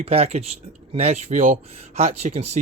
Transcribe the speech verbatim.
Packaged Nashville hot chicken seasoning.